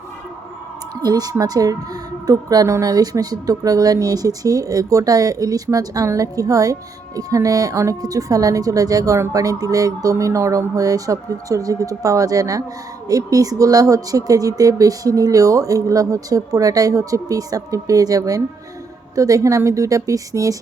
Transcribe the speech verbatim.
ইলিশ মাছের টুকরা নোনা ইলিশ মাছের টুকরাগুলো নিয়ে এসেছি। গোটা ইলিশ মাছ আনলে কি হয়, এখানে অনেক কিছু ফেলানি চলে যায়, গরম পানি দিলে একদমই নরম হয়ে সব কিছু ছোটো কিছু পাওয়া যায় না। এই পিসগুলো হচ্ছে কেজিতে বেশি নিলেও এগুলো হচ্ছে পুরাটাই হচ্ছে পিস আপনি পেয়ে যাবেন। তো দেখেন আমি দুইটা পিস নিয়েছি।